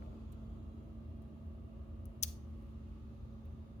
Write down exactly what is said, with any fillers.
(no speech)